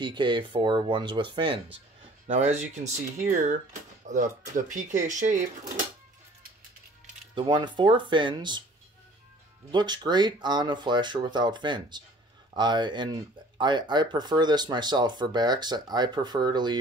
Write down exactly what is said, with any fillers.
P K for ones with fins. Now, as you can see here, the, the P K shape, the one for fins, looks great on a flasher without fins. Uh, and I, I prefer this myself for backs. I prefer to leave